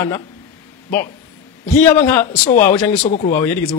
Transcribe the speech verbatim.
Bon, here banga so wa ochangi soko kruwa yedi